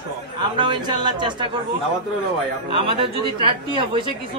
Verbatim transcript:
আমরাও ইনশাআল্লাহ চেষ্টা করব। আমাদের যদি ট্রাকটি হইছে কিছু